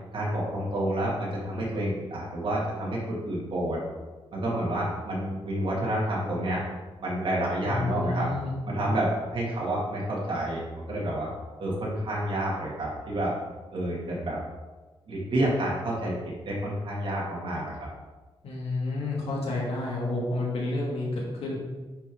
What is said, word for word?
การบอกตรงๆแล้วมันจะทำให้ตัวเองอึดอัดหรือว่าจะทำให้คนอื่นโกรธมันก็เหมือนว่ามันมีวัฒนธรรมตรงเนี้ยมันหลายๆออืย่างนึกออกไหมครับมมันทำแบบให้เขาอะไม่เข้าใจมันก็เลยแบบว่าเออค่อนข้างยากเลยครับที่แบบเออจะแบบหลีกเลี่ยงการเข้าใจผิดได้ค่อนข้างยากมากๆอะครับ อืมเข้าใจได้โอ้โฮพอมันเป็นเรื่องนี้เกิดขึ้น